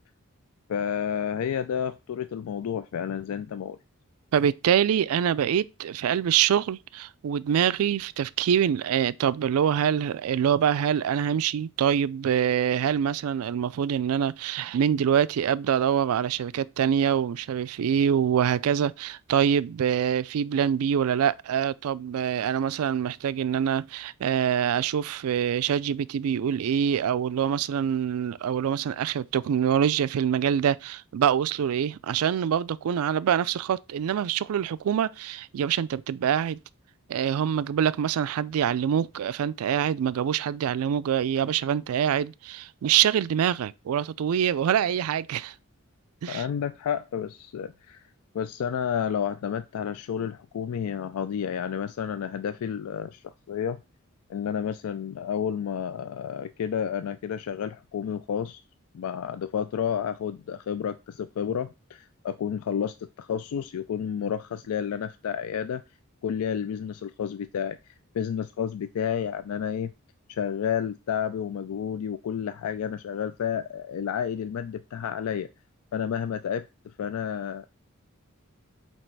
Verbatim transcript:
فهي ده خطورة الموضوع فعلا زي انت ما قلت. فبالتالي انا بقيت في قلب الشغل، ودماغي في تفكير آه طب اللي هو هل اللي هو بقى هل انا همشي؟ طيب آه هل مثلا المفروض ان انا من دلوقتي ابدا ادور على شركات تانية ومش عارف ايه وهكذا؟ طيب آه في بلان بي ولا لا؟ آه طب آه انا مثلا محتاج ان انا آه اشوف آه شات جي بي تي بيقول ايه، او اللي هو مثلا او اللي هو مثلا اخر التكنولوجيا في المجال ده بقى وصلوا لايه، عشان برضه اكون على بقى نفس الخط. انما في الشغل الحكومه يا باشا انت بتبقى قاعد، آه، هم جابوا لك مثلا حد يعلموك فانت قاعد، ما جابوش حد يعلموك يا باشا فانت قاعد، مش شاغل دماغك ولا تطوير ولا اي حاجه. عندك حق، بس بس انا لو اعتمدت على الشغل الحكومي هضيع. يعني مثلا انا اهدافي الشخصية ان انا مثلا اول ما كده انا كده شغال حكومي وخاص، بعد فترة اخد خبرة، اكتسب خبرة، اكون خلصت التخصص، يكون مرخص ليا اللي انا افتح عيادة، يكون ليا البيزنس الخاص بتاعي. بيزنس خاص بتاعي يعني انا ايه، شغال تعبي ومجهودي وكل حاجة انا شغال فيها، العائد المادي بتاعها عليا. فانا مهما تعبت فانا